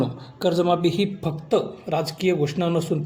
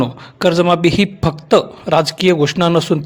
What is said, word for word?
कर्जमाफी ही फक्त राजकीय घोषणा नसून